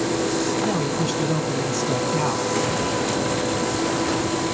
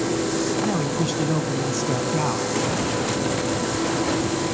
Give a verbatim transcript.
Now we pushed it open and stepped out.